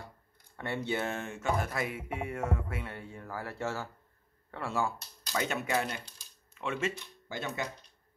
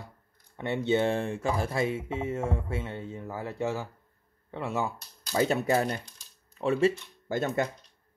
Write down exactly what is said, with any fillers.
anh em về có thể thay cái khoen này lại là chơi thôi, rất là ngon. Bảy trăm k nè, Olympic bảy trăm k.